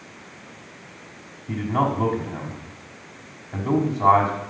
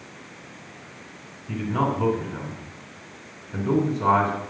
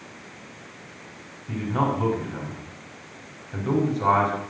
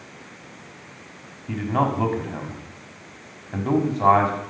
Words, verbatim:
He did not look at him, and though his eyes